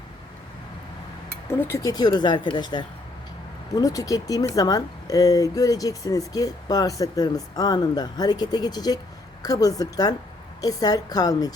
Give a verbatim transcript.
Bunu tüketiyoruz arkadaşlar. Bunu tükettiğimiz zaman e, göreceksiniz ki bağırsaklarımız anında harekete geçecek. Kabızlıktan eser kalmayacak.